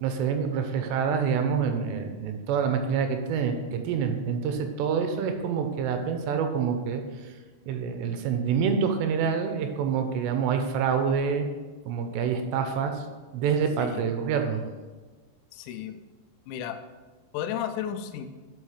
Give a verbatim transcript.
no se ven reflejadas, digamos, en, en- en toda la maquinaria que tienen, que tienen. Entonces todo eso es como que da a pensar o como que el, el sentimiento general es como que, digamos, hay fraude, como que hay estafas desde parte del Sí, gobierno. sí. Mira, podríamos hacer un sí.